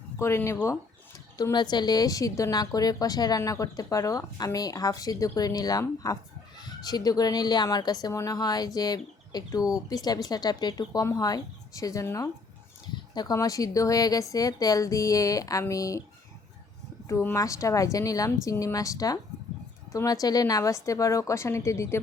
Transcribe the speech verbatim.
করে নেব। তোমরা চাইলে সিদ্ধ না করে কষায় রান্না করতে পারো। আমি হাফ সিদ্ধ করে নিলাম। হাফ সিদ্ধ করে নিলে আমার কাছে মনে হয় যে একটু পিছলা পিছলা টাইপটা একটু কম হয়, সেজন্য। দেখো আমার সিদ্ধ হয়ে গেছে। তেল দিয়ে আমি একটু মাছটা ভাজা নিলাম, চিংড়ি মাছটা। তোমরা চাইলে না ভাজতে পারো, কষানিতে দিতে